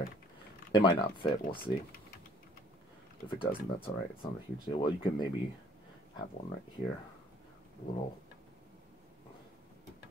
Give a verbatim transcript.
It might not fit. We'll see. If it doesn't, that's all right. It's not a huge deal. Well, you can maybe have one right here. A little